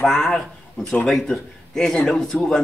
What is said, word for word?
war und so weiter. Das sind lauter Zuwände.